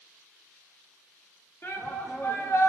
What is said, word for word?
(no speech)